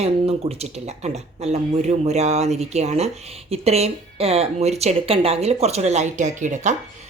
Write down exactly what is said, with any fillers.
ഒന്നും കുടിച്ചിട്ടില്ല. കണ്ടോ, നല്ല മുരു മുരാന്നിരിക്കുകയാണ്. ഇത്രയും മുരിച്ചെടുക്കണ്ടെങ്കിൽ കുറച്ചുകൂടെ ലൈറ്റാക്കി എടുക്കാം.